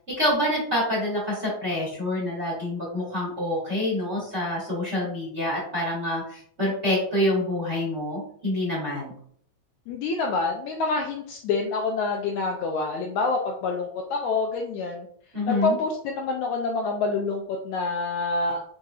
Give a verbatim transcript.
Ikaw ba nagpapadala ka sa pressure na laging magmukhang okey 'no, sa social media at parang, ah, perpekto yung buhay mo? Hindi naman? Hindi naman, may mga hints din ako na ginagawa. Halimbawa 'pag malungkot ako ganyan, Mhm. nagpo-post din naman ako ng mga malulungkot na